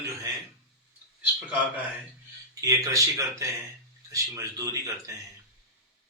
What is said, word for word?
जो है इस प्रकार का है कि ये कृषि करते हैं, कृषि मजदूरी करते हैं,